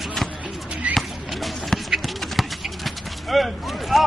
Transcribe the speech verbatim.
Hey.